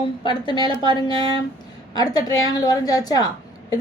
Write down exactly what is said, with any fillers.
படத்தை மேலே பாருங்கள். அடுத்த ட்ரையாங்கிள் வரைஞ்சாச்சா?